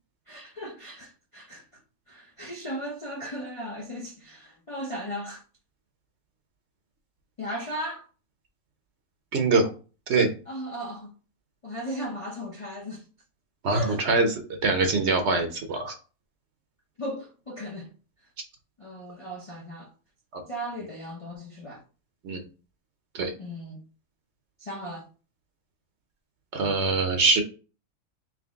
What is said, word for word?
什么怎么可能两个星期？让我想想，牙刷。bingo，对，哦哦哦，我还在想马桶揣子。马桶揣子两个星期要换一次吧？不，不可能。嗯，让我想想，好，家里的一样东西是吧？嗯，对，嗯，想好了。呃，是